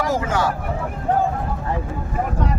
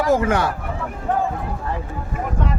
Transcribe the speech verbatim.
না